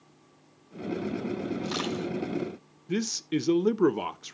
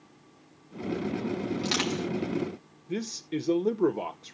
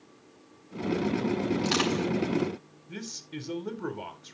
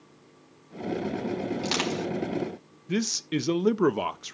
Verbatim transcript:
This is a LibriVox